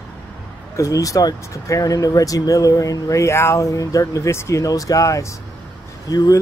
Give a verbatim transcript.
Because when you start comparing him to Reggie Miller and Ray Allen and Dirk Nowitzki and those guys, you really